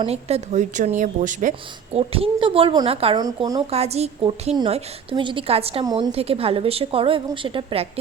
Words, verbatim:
অনেকটা ধৈর্য নিয়ে বসবে। কঠিন তো বলবো না, কারণ কোনো কাজই কঠিন নয়। তুমি যদি কাজটা মন থেকে ভালোবেসে করো এবং সেটা প্র্যাকটিস